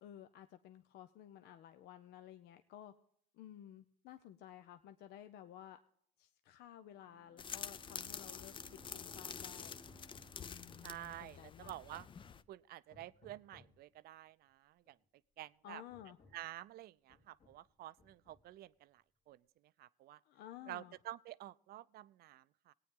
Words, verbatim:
เออ อาจจะเป็นคอร์สหนึ่งมันอ่านหลายวัน อะไรอย่างเงี้ย ก็ อืม น่าสนใจค่ะ มันจะได้แบบว่า ช ฆ่าเวลา แล้วก็ทำให้เราเลิกคิดฟุ้งซ่านได้ อืม ใช่ น่าสนใจแล้วจะบอกว่า มาก คุณอาจจะได้เพื่อนใหม่ด้วยก็ได้นะ อย่างไปแก๊งอแบบดา ำน้ำ อะไรอย่างเงี้ยค่ะ เพราะว่าคอร์สหนึ่งเขาก็เรียนกันหลายคน ใช่ไหมคะ เพราะว่าเราจะอตา ้องไปออกรอบดำน้ำค่ะ